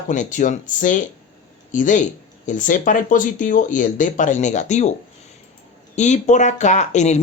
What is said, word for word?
conexión C y D, el C para el positivo y el D para el negativo. Y por acá en el